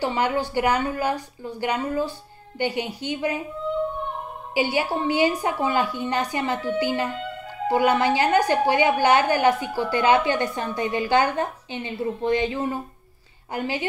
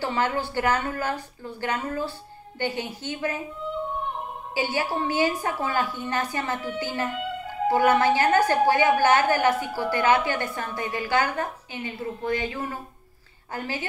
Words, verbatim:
tomar los gránulos, los gránulos de jengibre. El día comienza con la gimnasia matutina. Por la mañana se puede hablar de la psicoterapia de Santa Hidelgarda en el grupo de ayuno. Al medio